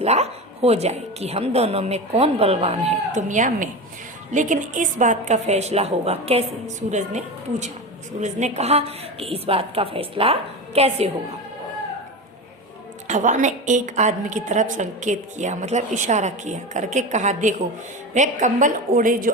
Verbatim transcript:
हो जाए कि हम दोनों में कौन बलवान है, तुम या मैं। लेकिन इस बात का फैसला होगा कैसे, सूरज ने पूछा। सूरज ने कहा कि इस बात का फैसला कैसे होगा। हवा ने एक आदमी की तरफ संकेत किया, मतलब इशारा किया करके कहा, देखो वह कंबल ओढ़े जो